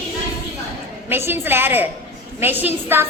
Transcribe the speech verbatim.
மெஷின்ஸ்ல யாரு? மெஷின்ஸ் தான்